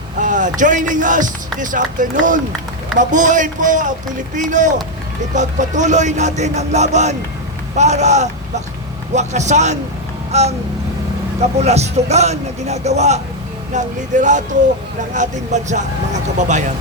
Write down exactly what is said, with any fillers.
uh, joining us this afternoon. Mabuhay po ang Pilipino. Ipagpatuloy natin ang laban para wakasan ang kabulastugan na ginagawa ng liderato ng ating bansa, mga kababayan.